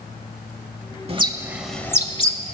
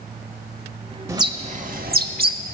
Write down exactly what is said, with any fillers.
(no speech)